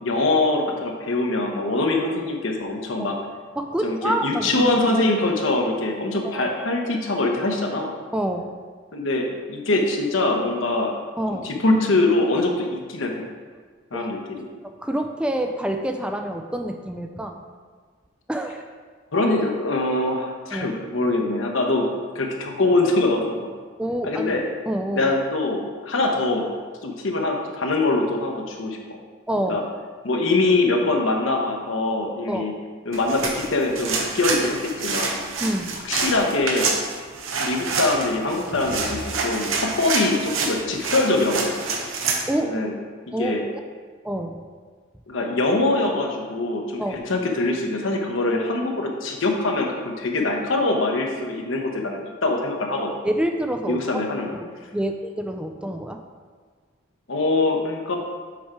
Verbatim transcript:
영어 같은 걸 배우면 원어민 선생님께서 엄청 막 아 좀 그쵸. 이렇게 유치원 선생님 것처럼 이렇게 엄청 발 활기차고 이렇게 하시잖아. 어. 근데 이게 진짜 뭔가 좀 어. 디폴트로 어느 정도 있기는 해, 사람들끼리. 어 그렇게 밝게 자라면 어떤 느낌일까? 그러니까 어 잘 어. 모르겠네. 아 나도 그렇게 겪어본 적은 없고. 오 아 아니 근데 어어. 내가 또 하나 더 좀 팁을 하나 또 다른 걸로 좀 하나 더 주고 싶어. 어. 그러니까 뭐 이미 몇 번 만나 봐서 어. 이미 만나뵀기 때문에 좀 느껴질 수도 있겠지만 음. 확실하게 미국 사람들이 한국 사람들이 좀 화법이 조금 더 직설적이라고 어? 네 이게 어? 어. 그러니까 영어여 가지고 좀 어. 괜찮게 들릴 수 있는데 사실 그거를 한국어로 직역하면 그건 되게 날카로운 말일 수 있는 것들이 나는 있다고 생각을 하거든. 예를 들어서 미국 사람들이 어떤 하는 말. 예를 들어서 어떤 거야? 어 그러니까